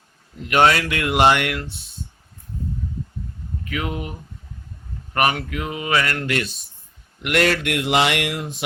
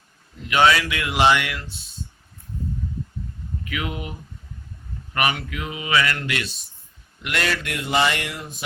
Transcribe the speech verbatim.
join these lines Q, from Q and this. Let these lines